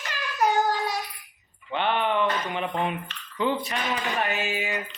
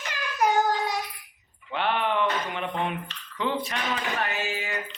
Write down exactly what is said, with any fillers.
Wow, तुम्हाला पाहून खूप छान वाटत आहे.